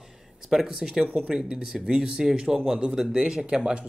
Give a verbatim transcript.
Espero que vocês tenham compreendido esse vídeo. Se restou alguma dúvida, deixa aqui abaixo